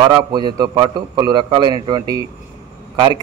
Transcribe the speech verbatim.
ద్వారా పూజతో పాటు పలు రకాలైనటువంటి కార్యక్రమాలు